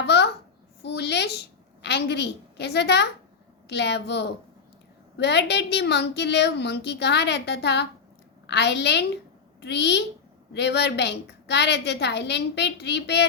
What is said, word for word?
Clever, foolish, angry, कैसा था? Clever. Where did the monkey live, monkey कहाँ रहता था? आइलैंड, ट्री, रिवर बैंक, कहाँ रहते थे? आइलैंड पे, ट्री पे या